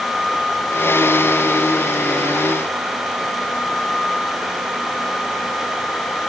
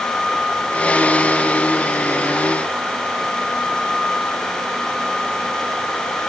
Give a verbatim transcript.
(no speech)